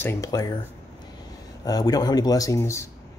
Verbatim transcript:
same player. Uh, we don't have any blessings.